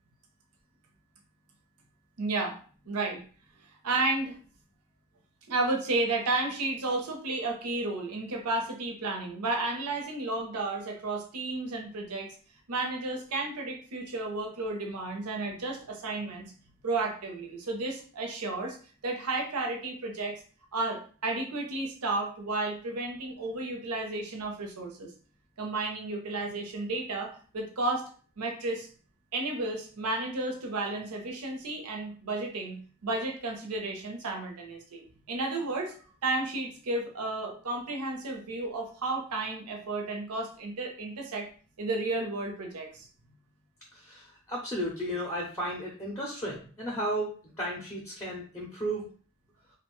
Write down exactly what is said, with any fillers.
Yeah, right. And I would say that timesheets also play a key role in capacity planning. By analyzing logged hours across teams and projects, managers can predict future workload demands and adjust assignments proactively. So, this assures that high priority projects are adequately staffed while preventing overutilization of resources. Combining utilization data with cost metrics enables managers to balance efficiency and budgeting budget considerations simultaneously. In other words, timesheets give a comprehensive view of how time, effort, and cost inter- intersect in the real world projects. Absolutely, you know, I find it interesting in how timesheets can improve